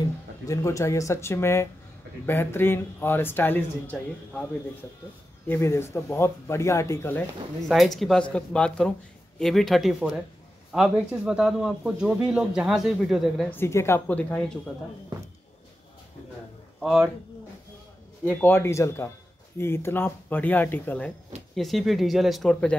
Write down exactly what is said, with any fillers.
जिनको चाहिए सच्ची में बेहतरीन और स्टाइलिश जीन चाहिए, आप ये देख सकते हो, ये भी देख सकते हो, बहुत बढ़िया आर्टिकल है। साइज़ की बात बात करूँ, ये भी थर्टी फोर है। अब एक चीज़ बता दूं आपको, जो भी लोग जहाँ से वीडियो देख रहे हैं, सीके का आपको दिखा ही चुका था, और एक और डीजल का, ये इतना बढ़िया आर्टिकल है। किसी भी डीजल स्टोर पे जाए